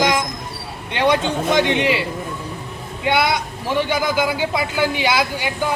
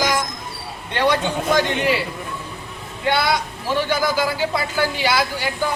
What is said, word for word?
देवाची उपमा दिली आहे त्या मनोजदादा जरांगे पाटलांनी आज एकदा